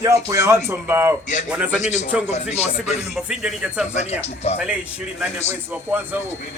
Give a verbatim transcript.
Yapo ya watu ambao wanadhamini mchongo mzima wa Simba Mafinga Ligi ya Tanzania tarehe ishirini na nne mwezi wa kwanza huu